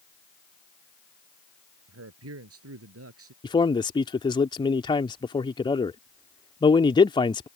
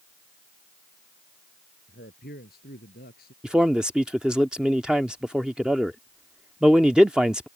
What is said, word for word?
Her appearance threw the ducks. He formed this speech with his lips many times before he could utter it. But when he did find